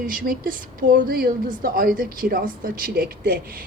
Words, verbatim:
Gelişmekte sporda, yıldızda, ayda, kirazda, çilekte,